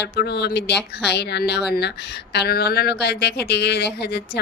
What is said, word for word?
তারপরেও আমি দেখাই রান্না বান্না, কারণ অন্যান্য কাজ দেখাতে গেলে দেখা যাচ্ছে